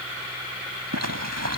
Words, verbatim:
(no speech)